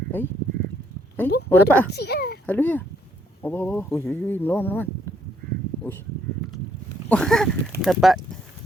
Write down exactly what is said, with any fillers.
Ay. Ay, wala pa ah. Halo ya. Oh, oh, oh. Uy, uy, uy, melawan, melawan. Uy. Dapat